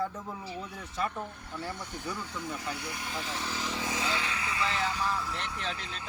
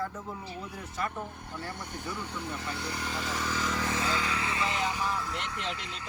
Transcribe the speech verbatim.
આ ડબલનું ઓજરે છાંટો અને એમાંથી જરૂર તમને ફાયદો થશે. ચંદ્રુભાઈ આમાં બે થી અઢી લીટર